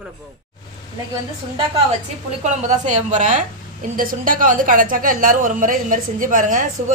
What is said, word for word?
இன்னைக்கு வந்து சுண்டக்காய் வச்சு புளிக்குழம்பு தான் செய்ய போறேன். இந்த சுண்டக்காய் வந்து கடைச்சாக்க எல்லாரும் ஒரு முறை இது மாதிரி செஞ்சு பாருங்க. சுகர்